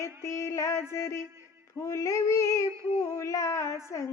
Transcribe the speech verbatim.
येती लाजरी फुलवी फुला संग